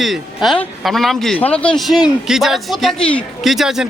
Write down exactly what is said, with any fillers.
হ্যাঁ, আপনার নাম কি? সনাতন সিং। কি চাইছেন? কি চাইছেন?